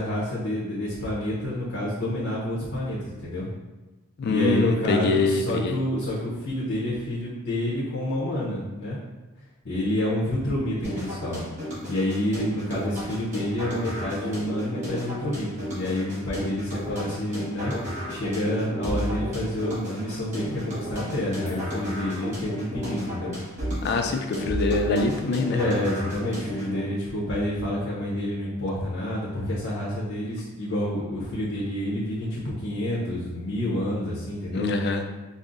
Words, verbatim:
raça de- de- desse planeta, no caso, dominava outros planetas, entendeu? E aí, no Hum, caso, peguei, só que peguei. o, só que o filho dele é filho dele com uma humana, né? Ele é um Viltrumita que eles falam. E aí, no caso, esse filho dele é metade humano e metade Viltrumita. E aí o pai dele se aproxima, né? Chega a hora dele fazer a missão dele, que é conquistar a Terra. Aí o filho dele quer impedir, entendeu? Ah, sim, porque o filho dele é dali também, né? É, exatamente. O filho dele, tipo, o pai dele fala que a mãe dele não importa nada, porque essa raça deles, igual o filho dele e ele, vivem tipo quinhentos, mil anos, assim, entendeu? Aham.